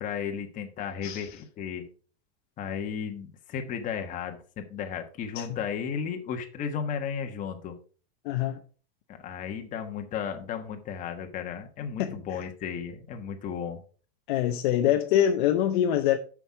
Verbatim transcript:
para ele tentar reverter. Aí sempre dá errado, sempre dá errado. Que junta ele, os três Homem-Aranha junto. Aham. Aí dá muita, dá muito errado, cara. É muito bom isso aí, é muito bom. É, isso aí deve ter. Eu não vi, mas deve.